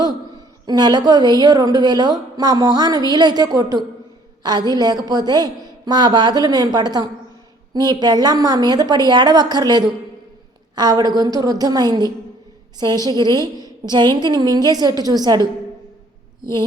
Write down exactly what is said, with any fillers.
నెలకో వెయ్యో రెండు వేలో మా మొహాన వీలైతే కొట్టు. అది లేకపోతే మా బాధలు మేం పడతాం. నీ పెళ్ళాం మా మీద పడి ఏడవక్కర్లేదు. ఆవిడ గొంతు రుద్ధమైంది. శేషగిరి జయంతిని మింగేసేట్టు చూశాడు.